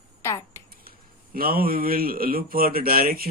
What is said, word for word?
Tat. Now we will look for the direction